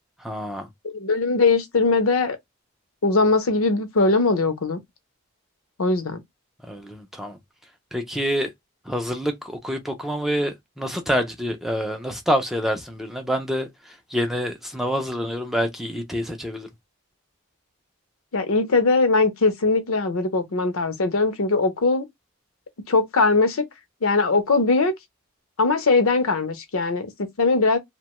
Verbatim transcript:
Ha. Bölüm değiştirmede uzaması gibi bir problem oluyor okulun. O yüzden. Öyle mi? Tamam. Peki hazırlık okuyup okumamayı nasıl tercih e, nasıl tavsiye edersin birine? Ben de yeni sınava hazırlanıyorum. Belki İT'yi seçebilirim. Ya İT'de ben kesinlikle hazırlık okumanı tavsiye ediyorum. Çünkü okul çok karmaşık. Yani okul büyük ama şeyden karmaşık. Yani sistemi biraz